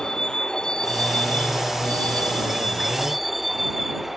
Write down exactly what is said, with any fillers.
(no speech)